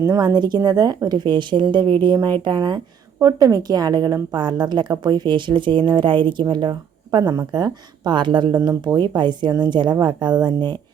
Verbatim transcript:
ഇന്ന് വന്നിരിക്കുന്നത് ഒരു ഫേഷ്യലിൻ്റെ വീഡിയോയുമായിട്ടാണ്. ഒട്ടുമിക്ക ആളുകളും പാർലറിലൊക്കെ പോയി ഫേഷ്യൽ ചെയ്യുന്നവരായിരിക്കുമല്ലോ. അപ്പം നമുക്ക് പാർലറിലൊന്നും പോയി പൈസയൊന്നും ചിലവാക്കാതെ തന്നെ